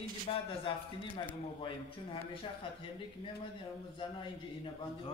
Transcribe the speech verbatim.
اینجا بعد از هفتینی مگه ما بایم چون همیشه خط همری که میامدین اما زنا اینجا اینه باندی